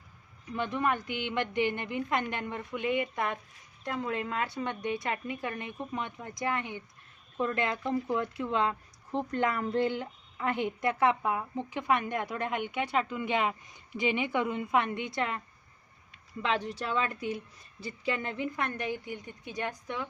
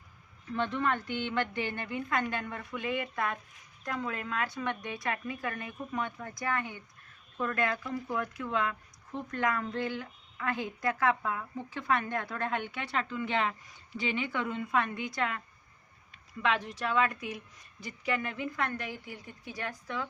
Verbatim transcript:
मधुमालतीमध्ये नवीन फांद्यांवर फुले येतात, त्यामुळे मार्चमध्ये छाटणी करणे खूप महत्त्वाचे आहे. कोरड्या, कमकुवत किंवा खूप लांब वेल आहेत त्या कापा. मुख्य फांद्या थोड्या हलक्या छाटून घ्या, जेणेकरून फांदीच्या बाजूच्या वाढतील. जितक्या नवीन फांद्या येतील तितकी जास्त